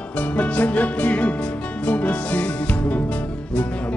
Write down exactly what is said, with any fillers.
Mas tinha aqui um nascido no